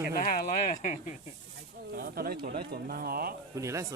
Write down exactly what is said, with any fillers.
เห็นละห้าร้อยตัวได้ตัวได้ตัวมาอ๋อคุณนี่ไร